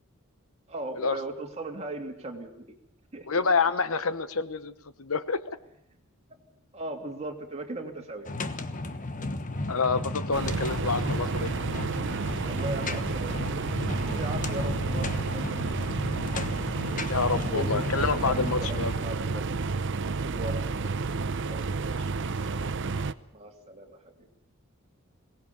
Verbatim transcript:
اه الارسنال وتوصلوا نهائي الشامبيونز ليج. ويبقى يا عم احنا خدنا الشامبيونز وانتوا خدتوا الدوري. اه بالظبط، تبقى كده متساوي. انا فضلت وانا اتكلمت معاك في الفتره دي. والله يا رب يا رب والله نكلمك بعد الماتش.